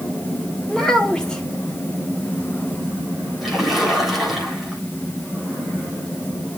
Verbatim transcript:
Mouse.